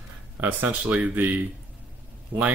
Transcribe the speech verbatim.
essentially the length